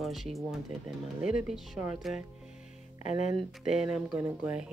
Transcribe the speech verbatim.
She wanted them a little bit shorter, and then then I'm gonna go ahead